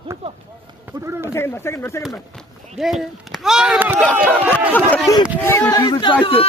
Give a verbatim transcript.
Second man, second man, second man. Yeah.